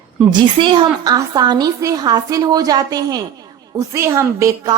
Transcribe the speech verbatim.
जिसे हम आसानी से हासिल हो जाते हैं उसे हम बेकार